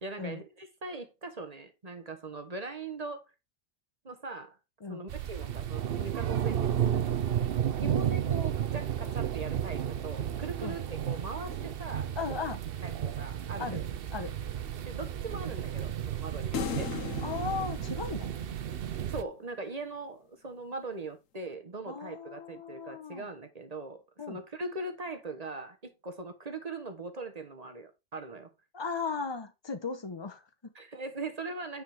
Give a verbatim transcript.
いや、なんか、うん。実際いっかしょね、なんかそのブラインドのさ、うん。その向きもさ、その床の上に紐でこうカチャカチャってやるタイプと、くるくるってこう回してさ、ああタイプがあるじゃん。ある。で、どっちもあるんだけど、その窓によって。ああ、違うんだ。そう、なんか家のその窓によってどのタイプがついてるか違うんだけど、そのくるくるタイプがいっこそのくるくるの棒取れてんのもあるよあるのよ。ああ、それどうすんの？え、で、それはなん